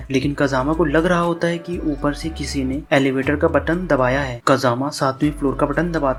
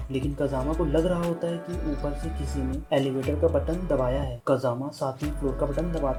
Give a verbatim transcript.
लेकिन कज़ामा को लग रहा होता है कि ऊपर से किसी ने एलिवेटर का बटन दबाया है। कज़ामा सातवें फ्लोर का बटन दबाता